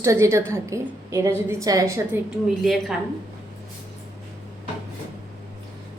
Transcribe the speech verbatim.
যেটা থাকে এরা যদি চায়ের সাথে একটু মিলিয়ে খান